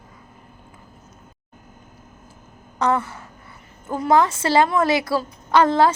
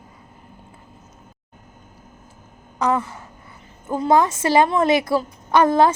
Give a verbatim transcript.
ആ ഉമ്മ അസ്സലാമു അലൈക്കും. അല്ലാ